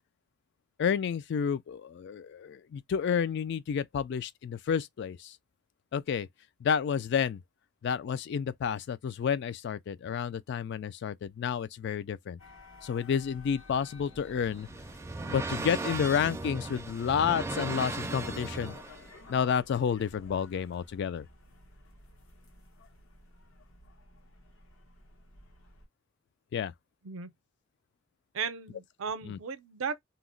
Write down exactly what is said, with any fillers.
Earning through uh, to earn, you need to get published in the first place. Okay, that was then. That was in the past. That was when I started, around the time when I started. Now it's very different. So it is indeed possible to earn, but to get in the rankings with lots and lots of competition, now that's a whole different ball game altogether. Yeah. Mhm. And um Mm. with that